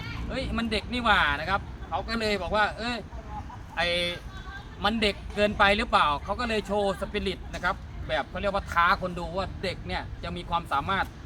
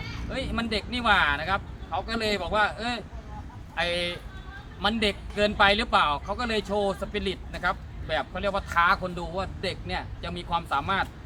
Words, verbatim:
เอ้ยมันเด็กนี่หว่านะครับเขาก็เลยบอกว่าเอ้ยไอมันเด็กเกินไปหรือเปล่าเขาก็เลยโชว์สปิริตนะครับแบบเขาเรียกว่าท้าคนดูว่าเด็กเนี่ยจะมีความสามารถ